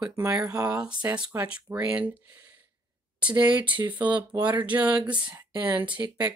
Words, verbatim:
Quickmeyer haul, Sasquatch brand, today to fill up water jugs and take back